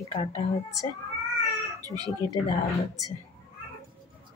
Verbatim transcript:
কাটা হচ্ছে, চুষি কেটে দেওয়া হচ্ছে।